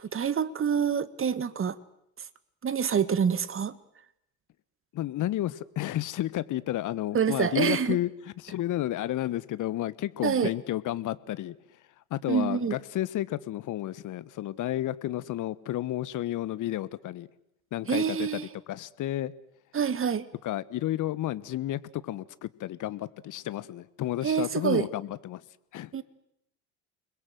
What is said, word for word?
大学でなんか、す何されてるんですか？まあ、何をさしてるかって言ったら、あの、まあ、ごめんなさい。留学中なのであれなんですけど、まあ、結構はい。勉強頑張ったり、あとはうんうん。学生生活の方もですね、その大学のそのプロモーション用のビデオとかに何へ回か出たりとえ。かして、はいはい。とか、いろいろ、まあ、人脈とかも作ったり頑張ったりしてますね。友達とえー、すごい。遊ぶのも頑張ってます。